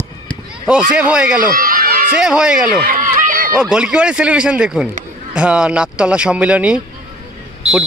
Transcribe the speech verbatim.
ও save হয়ে গেল, save হয়ে গেল। ও গোলকিপারের সেলিব্রেশন দেখুন। হ্যাঁ, নাকতলা সম্মিলনী